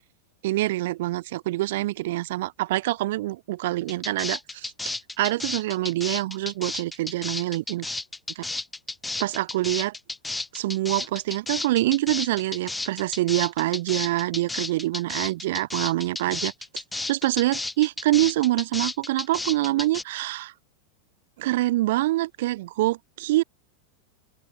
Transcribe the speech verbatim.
Ini relate banget sih, aku juga soalnya mikirnya yang sama, apalagi kalau kamu bu buka LinkedIn kan ada ada tuh sosial media yang khusus buat cari kerja namanya LinkedIn kan. Pas aku lihat semua postingan kan kalau LinkedIn kita bisa lihat ya prestasi dia apa aja, dia kerja di mana aja, pengalamannya apa aja. Terus pas lihat, ih kan dia seumuran sama aku, kenapa pengalamannya keren banget, kayak gokil.